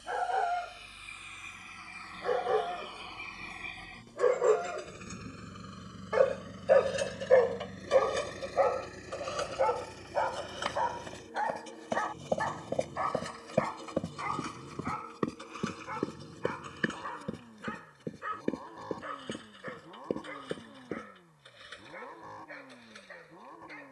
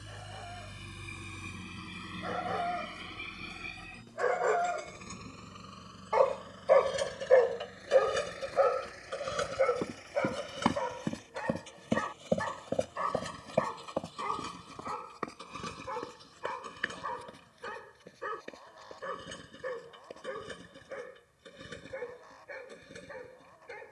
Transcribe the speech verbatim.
(no speech)